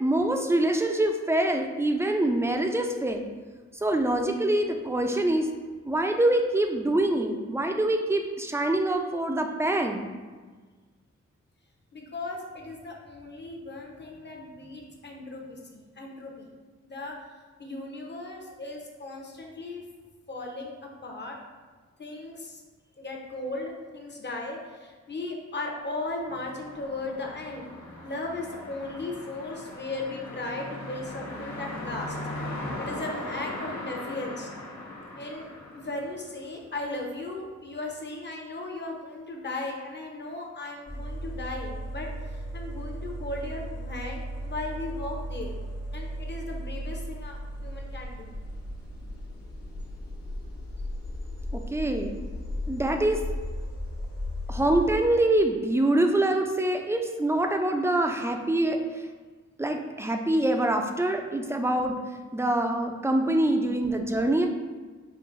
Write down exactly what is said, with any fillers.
most relationships fail, even marriages fail. So logically the question is, why do we keep doing it? Why do we keep shining up for the pen? Because it is the only one thing that beats entropy. Entropy. The universe is constantly falling apart. Things get cold, things die. We are all marching toward the end. Love is the only force where we try to build something that lasts. It is an act of defiance. And when you say I love you, you are saying I know you are going to die and I know I am going to die, but I'm going to hold your hand while we walk there. And it is the bravest thing a human can do. Okay, that is hauntingly beautiful. I would say it's not about the happy, like happy ever after. It's about the company during the journey.